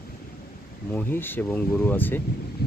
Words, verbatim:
মহিষ এবং গরু আছে।